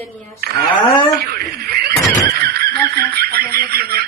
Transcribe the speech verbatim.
নিয়ে আসি।